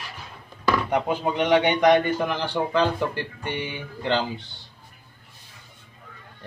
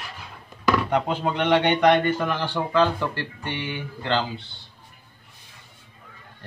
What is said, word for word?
Tapos maglalagay tayo dito ng asukal, two hundred fifty grams.